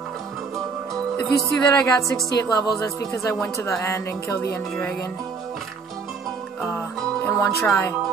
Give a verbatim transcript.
If you see that I got sixty-eight levels, that's because I went to the end and killed the Ender Dragon uh, in one try.